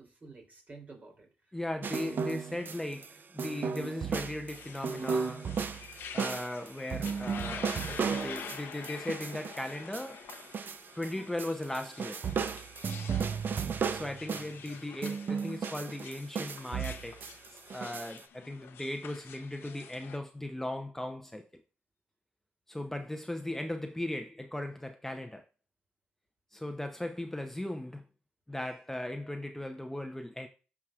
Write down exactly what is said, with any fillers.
the full extent about it. Yeah, they they said like the there was this twenty twenty phenomena uh, where uh, they, they, they they said in that calendar twenty twelve was the last year. So I think the the, the I think it's called the ancient Maya text. Uh, I think the date was linked to the end of the long count cycle. So, but this was the end of the period according to that calendar. So that's why people assumed that uh, in twenty twelve the world will end.